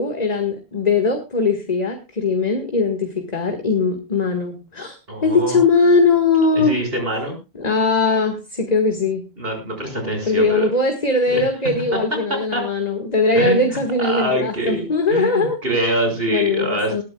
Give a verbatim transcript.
Eran dedo, policía, crimen, identificar y mano. ¡He dicho Oh, ¿ese mano! dijiste mano? Ah, sí, creo que sí. No, no presté Porque atención, digo, no pero... puedo decir dedo, ¿qué digo al final de la mano? Tendría que haber dicho al final del Ah, ok. brazo. Creo, sí. Bueno, no pasa Ah, nada.